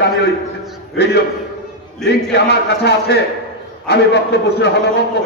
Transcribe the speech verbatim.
আমি ওই ভিডিও লিঙ্কটি আমার কাছে আছে, আমি বক্তব্য শুনে হলবন্ত